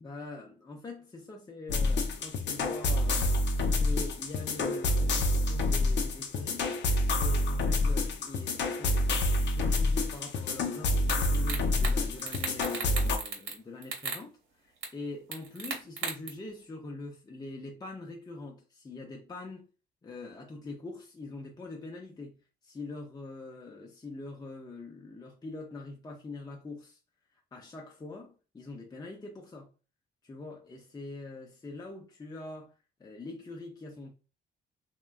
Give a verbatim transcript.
Bah, en fait, c'est ça, c'est, heu, quand tu vas voir, heu, il y a une association des des cuisines et en fait, heu, ils sont contribuent par rapport à leurs impôts de de l'année, heu, de l'année présente et en plus, ils sont jugés sur le f les les pannes récurrentes. S'il y a des pannes, heu, à toutes les courses, ils ont des points de pénalité. Si leur, heu, si leur, heu, leur pilote n'arrive pas à finir la course à chaque fois, ils ont des pénalités pour ça. Tu vois? Et c'est, heu, c'est là où tu as, heu, l'écurie qui a son